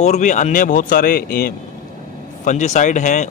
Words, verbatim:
और भी अन्य बहुत सारे फंजीसाइड हैं